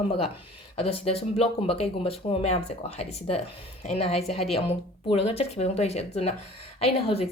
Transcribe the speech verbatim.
ꯑꯃꯒ ꯑꯗꯣ ꯁꯤꯗ ꯁꯨꯝ ꯕ꯭ꯂꯣꯛꯀꯨꯝꯕ ꯀꯩꯒꯨꯝꯕ ꯁꯤꯒꯨꯝꯕ ꯃꯌꯥꯝꯁꯦꯀꯣ ꯍꯥꯏꯗꯤ ꯁꯤꯗ ꯑꯩꯅ ꯍꯥꯏꯁꯦ ꯍꯥꯏꯗꯤ ꯑꯃꯨꯛ ꯄꯨꯔꯒ ꯆꯠꯈꯤꯕꯗꯧꯅ ꯇꯧꯔꯤꯁꯦ ꯑꯗꯨꯅ ꯑꯩꯅ ꯍꯧꯖꯤꯛ